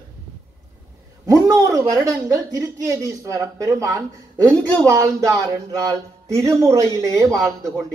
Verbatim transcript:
முன்னூறு வருடங்கள் திருக்கேதீஸ்வர பெருமான் எங்கு வாழ்ந்தார் என்றால் திருமுறையிலே வாழ்ந்து கொண்டிருக்கிறார்.